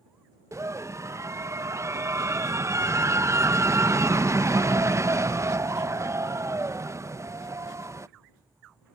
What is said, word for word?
(no speech)